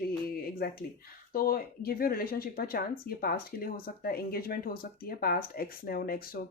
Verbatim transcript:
Exactly exactly. तो give your relationship a chance. ये past के लिए हो सकता है, एंगेजमेंट हो सकती है, पास्ट एक्स ने नेक्स्ट हो